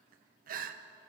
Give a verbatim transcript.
(no speech)